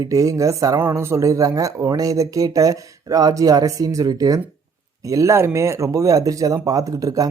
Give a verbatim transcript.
இங்கே சரவணனும் சொல்லிடுறாங்க. உடனே இதை கேட்ட ராஜி அரசின்னு சொல்லிட்டு எல்லாருமே ரொம்பவே அதிர்ச்சியாக தான் பார்த்துக்கிட்டு இருக்காங்க.